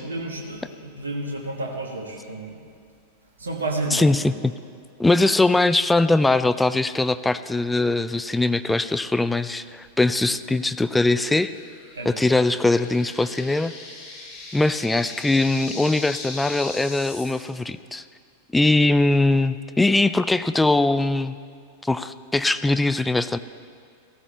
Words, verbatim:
Podemos apontar para os dois. São, são quase Sim, sim, sim. Mas eu sou mais fã da Marvel, talvez pela parte de- do cinema, que eu acho que eles foram mais bem-sucedidos do que a D C, a é, tirar os quadradinhos para o cinema. Mas sim, acho que hum, o universo da Marvel era o meu favorito. E, hum, e, e porquê é que o teu. hum, Porquê é que escolherias o universo da Marvel?